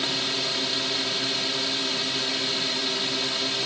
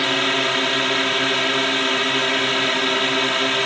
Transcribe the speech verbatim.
(no speech)